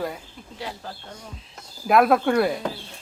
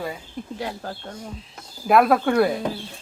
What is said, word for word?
ডাল পাক করবো ডাল পাক করবে